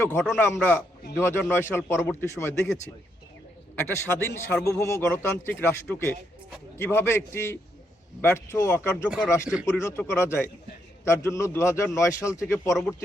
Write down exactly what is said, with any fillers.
ঘটনা আমরা দু হাজার নয় সাল পরবর্তী সময় দেখেছি। একটা স্বাধীন সার্বভৌম গণতান্ত্রিক রাষ্ট্রকে কিভাবে একটি ব্যর্থ অকার্যকর রাষ্ট্রে পরিণত করা যায়, তার জন্য দু হাজার নয় সাল থেকে পরবর্তী